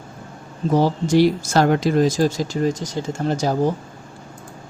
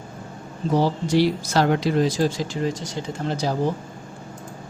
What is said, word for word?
Gov যেই সার্ভারটি রয়েছে, ওয়েবসাইটটি রয়েছে, সেটাতে আমরা যাব।